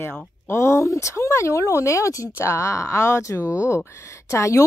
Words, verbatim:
엄청 많이 올라오네요, 진짜. 아주. 자, 요